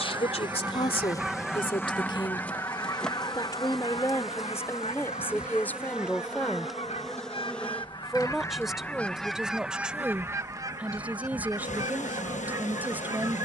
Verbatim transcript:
to the Duke's castle, he said to the king, that we may learn from his own lips if he is friend or foe. For much is told which is not true, and it is easier to begin a fight than it is to end